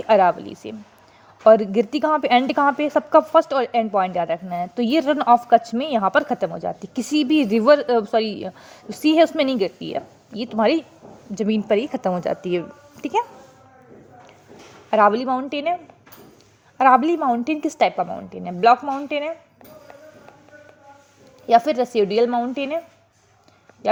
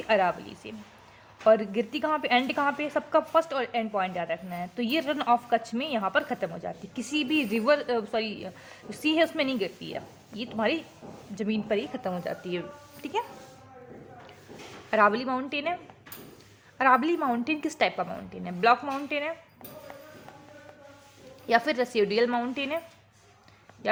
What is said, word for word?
अरावली से। और गिरती कहाँ पे, एंड कहाँ पे, सबका फर्स्ट और एंड पॉइंट याद रखना है। तो ये रन ऑफ कच्छ में यहाँ पर ख़त्म हो जाती है, किसी भी रिवर सॉरी सी है उसमें नहीं गिरती है, ये तुम्हारी ज़मीन पर ही ख़त्म हो जाती है। ठीक है। अरावली माउंटेन है। अरावली माउंटेन किस टाइप का माउंटेन है? ब्लॉक माउंटेन है या फिर रेसिडुअल माउंटेन है